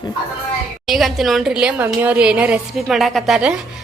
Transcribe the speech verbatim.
ಈಗಂತ ನೋಡ್ರಿ ಇಲ್ಲೇ ಮಮ್ಮಿ ಅವ್ರು ಏನೋ ರೆಸಿಪಿ ಮಾಡಾಕತ್ತಾರ.